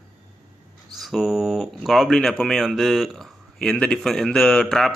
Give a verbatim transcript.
so goblin எப்போவுமே வந்து எந்த டிஃப எந்த ட்ராப்